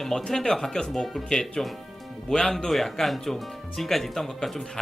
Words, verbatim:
뭐 트렌드가 바뀌어서 뭐 그렇게 좀 모양도 약간 좀 지금까지 있던 것과 좀